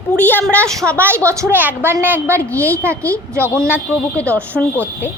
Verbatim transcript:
পুরী আমরা সবাই বছরে একবার না একবার গিয়েই থাকি জগন্নাথ প্রভুকে দর্শন করতে।